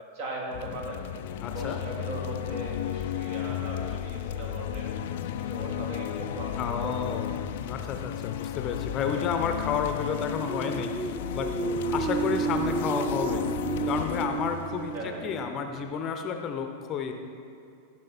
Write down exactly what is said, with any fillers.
চায়ের মতো বানায়। আচ্ছা মধ্যে আচ্ছা আচ্ছা আচ্ছা বুঝতে পেরেছি ভাই। ওইটা আমার খাওয়ার অভিজ্ঞতা এখনো হয়নি, বাট আশা করি সামনে খাওয়া হবে। কারণ ভাই আমার খুব ইচ্ছা কি, আমার জীবনের আসলে একটা লক্ষ্য